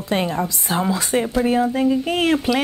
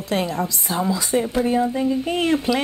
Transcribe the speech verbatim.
thing. I almost said pretty young thing again. Playing